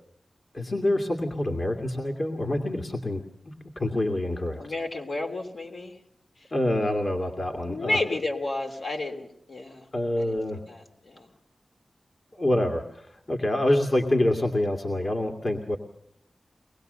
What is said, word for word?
Isn't there something called American Psycho? Or am I thinking of something completely incorrect? American Werewolf, maybe? Uh, I don't know about that one. Maybe uh, there was. I didn't, yeah. Uh, I didn't think that, yeah. Whatever. Okay, I was just like thinking of something else. I'm like, I don't think what